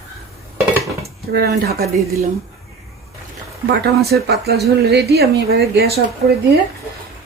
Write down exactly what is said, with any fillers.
এবার আমি ঢাকা দিয়ে দিলাম। বাটা মাছের পাতলা ঝোল রেডি। আমি এবারে গ্যাস অফ করে দিয়ে